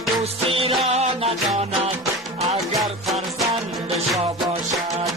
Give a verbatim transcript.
دوستی را نداند اگر فرزندشا باشد.